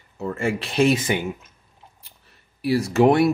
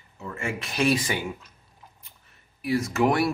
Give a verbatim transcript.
or egg casing is going